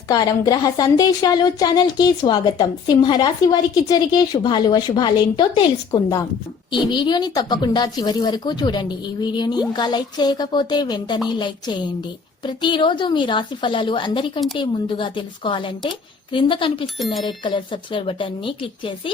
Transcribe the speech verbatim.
నమస్కారం. గ్రహ సందేశాలు ఛానల్ కి స్వాగతం. సింహరాశి వారికి జరిగే శుభాలు అశుభాలేంటో తెలుసుకుందాం. ఈ వీడియోని తప్పకుండా చివరి వరకు చూడండి. ఈ వీడియోని ఇంకా లైక్ చేయకపోతే వెంటనే లైక్ చేయండి. ప్రతిరోజు మీ రాశి ఫలాలు అందరికంటే ముందుగా తెలుసుకోవాలంటే క్రింద కనిపిస్తున్న రెడ్ కలర్ సబ్స్క్రైబ్ బటన్ ని క్లిక్ చేసి